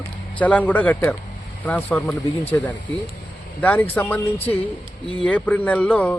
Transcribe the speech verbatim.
చలాన్ కూడా కట్టారు ట్రాన్స్ఫార్మర్లు బిగించేదానికి. దానికి సంబంధించి ఈ ఏప్రిల్ నెలలో